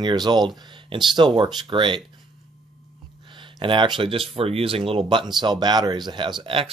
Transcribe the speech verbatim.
years old and still works great. And actually, just for using little button cell batteries, it has excellent